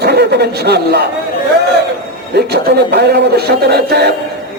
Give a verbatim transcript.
চালিয়ে যাবেন ইনশাআল্লাহ। রিক্সা চালক ভাইরা আমাদের সাথে রয়েছে।